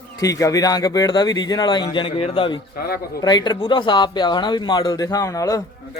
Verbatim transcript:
ਠੀਕ ਆ ਵੀ ਰੰਗ ਪੇੜ ਦਾ ਵੀ ਰੀਜਨ ਵਾਲਾ ਇੰਜਨ ਗੇਅਰ ਦਾ ਵੀ ਸਾਰਾ ਕੁਝ ਟਰੈਕਟਰ ਪੂਰਾ ਸਾਫ਼ ਪਿਆ ਹਨਾ ਵੀ ਮਾਡਲ ਦੇ ਹਿਸਾਬ ਨਾਲ